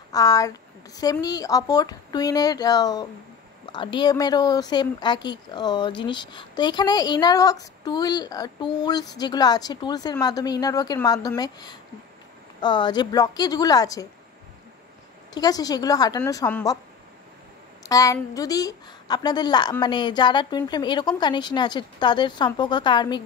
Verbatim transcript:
আর সেমনি অপর টুইনের ডিএমেরও সেম একই জিনিস। তো এখানে ইনার ওয়ার্কস টুল টুলস যেগুলো আছে, টুলসের মাধ্যমে ইনার ওয়ার্কের মাধ্যমে যে ব্লকেজগুলো আছে, ঠিক আছে, সেগুলো হাঁটানো সম্ভব। অ্যান্ড যদি আপনাদের মানে যারা টুইন ফ্লেম এরকম কানেকশানে আছে তাদের সম্পর্ক কার্মিক